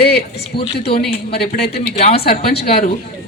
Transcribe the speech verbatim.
స్ఫూర్తితోని మరి ఎప్పుడైతే మీ గ్రామ సర్పంచ్ గారు